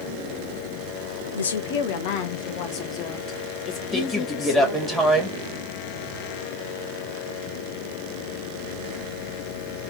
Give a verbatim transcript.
The superior man, he once observed, is Think you can get up in time?